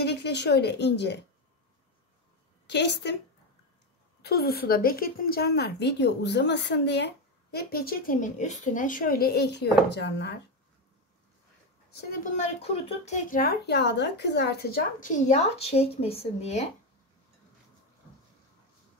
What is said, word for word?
Öncelikle şöyle ince kestim. Tuzlu suda beklettim canlar. Video uzamasın diye. Ve peçetemin üstüne şöyle ekliyorum canlar. Şimdi bunları kurutup tekrar yağda kızartacağım ki yağ çekmesin diye.